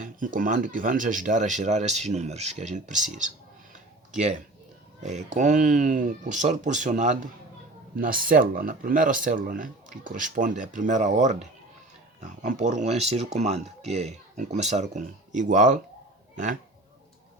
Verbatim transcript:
um comando que vai nos ajudar a gerar esses números que a gente precisa, que é, é com o cursor posicionado na célula, na primeira célula, né, que corresponde à primeira ordem. Vamos pôr um inserir comando, que é, vamos começar com igual, né,